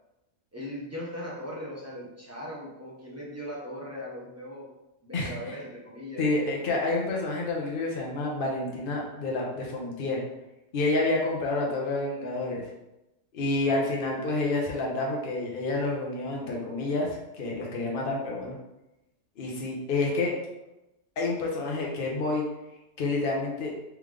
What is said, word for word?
Ellos no están en la torre, o sea, lucharon con quién les dio la torre a los nuevos Vengadores, entre comillas. Sí, es que hay un personaje en la película que se llama Valentina de la de Frontier y ella había comprado la Torre de Vengadores y al final pues ella se la da porque ella los reunió entre comillas que los quería matar, pero bueno. Y sí, es que hay un personaje que es Boy que literalmente